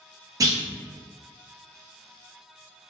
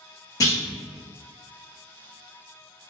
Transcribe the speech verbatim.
(no speech)